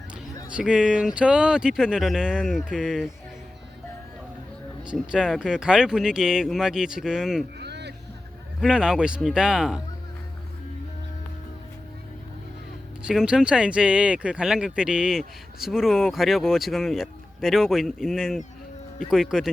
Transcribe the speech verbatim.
지금 저 뒤편으로는 그 진짜 그 가을 분위기의 음악이 지금 흘러나오고 있습니다. 지금 점차 이제 그 관람객들이 집으로 가려고 지금 내려오고 있는 있고 있거든요.